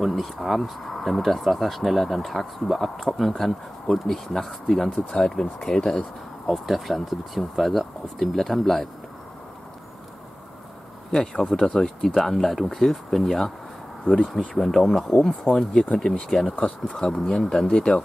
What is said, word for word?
und nicht abends, damit das Wasser schneller dann tagsüber abtrocknen kann und nicht nachts die ganze Zeit, wenn es kälter ist, auf der Pflanze bzw. auf den Blättern bleibt. Ja, ich hoffe, dass euch diese Anleitung hilft. Wenn ja, würde ich mich über einen Daumen nach oben freuen. Hier könnt ihr mich gerne kostenfrei abonnieren. Dann seht ihr auch